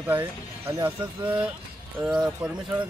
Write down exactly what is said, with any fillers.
आहे आणि असंच परमेश्वराच्या